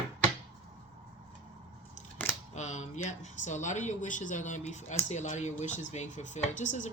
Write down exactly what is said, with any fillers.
Um, yeah, so a lot of your wishes are going to be, I see a lot of your wishes being fulfilled. Just as a